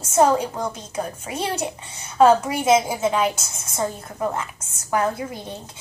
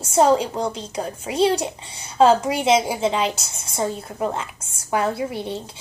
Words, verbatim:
So it will be good for you to uh, breathe in in the night so you can relax while you're reading.